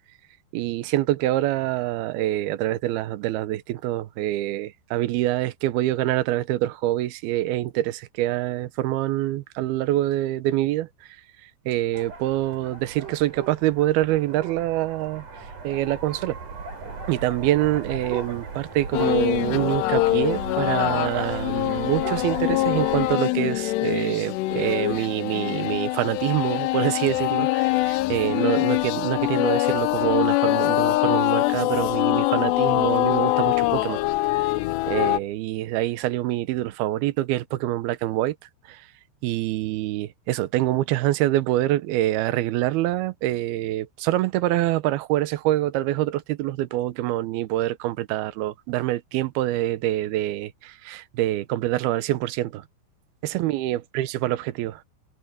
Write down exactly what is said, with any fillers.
Y siento que ahora, eh, a través de las, de las distintas eh, habilidades que he podido ganar a través de otros hobbies y, e intereses que he formado en- a lo largo de, de mi vida, eh, puedo decir que soy capaz de poder arreglar la, eh, la consola. Y también em, parte como un hincapié para muchos intereses en cuanto a lo que es eh, eh, mi, mi, mi fanatismo, por así decirlo. Eh, no, no, que- no queriendo decirlo como una forma, de una forma marcada, pero mi, mi fanatismo, a mí me gusta mucho Pokémon. Eh, y de ahí salió mi título favorito, que es el Pokémon Black and White. Y eso, tengo muchas ansias de poder eh, arreglarla eh, solamente para, para jugar ese juego, tal vez otros títulos de Pokémon y poder completarlo, darme el tiempo de, de, de, de completarlo al cien por ciento. Ese es mi principal objetivo.